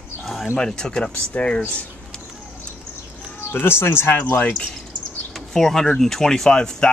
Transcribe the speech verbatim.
Uh, I might have took it upstairs. But this thing's had like four hundred twenty-five thousand